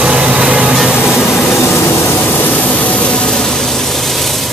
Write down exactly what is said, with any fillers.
(no speech)